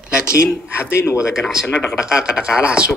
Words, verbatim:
laakiin haddaynu wada ganacsano dhaqdhaqaaqa dhaqaalaha